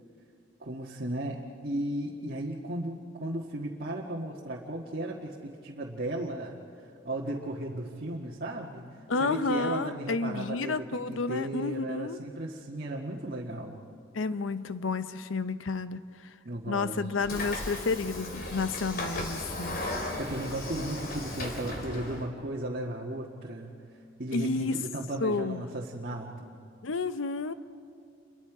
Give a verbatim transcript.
Como se, né? E, e aí, quando, quando o filme para para mostrar qual que era a perspectiva dela ao decorrer do filme, sabe? Você vê que ela Aham, também aí reparava erro gira o tempo tudo, né? inteiro, era Uhum. sempre assim, era muito legal. É muito bom esse filme, cara. Eu Nossa, tá gosto. nos meus preferidos nacionais, assim. Eu também gosto muito que ele tem aquela coisa de uma coisa leva a outra, e de repente eles estão planejando um Isso! assassinato. Uhum.